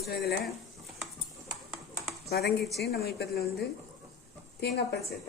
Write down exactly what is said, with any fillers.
இதில் வதங்கிச்சு. நம்ம இப்போ இதில் வந்து தேங்காய் பால் சேர்த்து